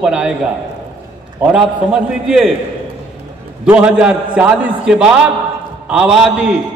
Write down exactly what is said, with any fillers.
पर आएगा। और आप समझ लीजिए दो हज़ार चालीस के बाद आबादी